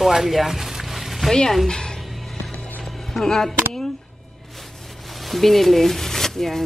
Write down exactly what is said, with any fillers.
tuwalya. So, yan. Ang ating binili. Yan.